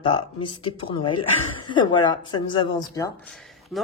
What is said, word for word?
Pas, mais c'était pour Noël. Voilà, ça nous avance bien.